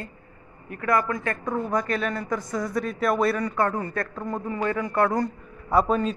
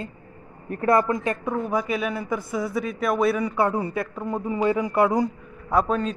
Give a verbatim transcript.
इकडं आपण ट्रॅक्टर उभा केल्यानंतर सहजरित्या वैरण काढून ट्रॅक्टरमधून वैरण काढून आपण